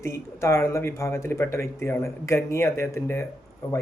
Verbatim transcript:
വ്യക്തി താഴ്ന്ന വിഭാഗത്തിൽപ്പെട്ട വ്യക്തിയാണ്. ഗന്നി അദ്ദേഹത്തിൻ്റെ